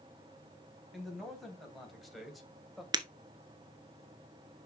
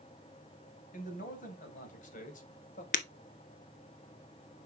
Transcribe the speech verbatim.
In the northern Atlantic states, the